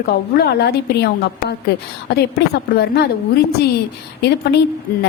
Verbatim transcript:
அவ்வளோ அலாதி பிரியம் அவங்க அப்பாவுக்கு. அதை எப்படி சாப்பிடுவாருன்னா அதை உறிஞ்சி இது பண்ணி